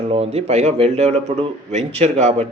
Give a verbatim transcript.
లో ఉంది. పైగా వెల్ డెవలప్డ్ వెంచర్ కాబట్టి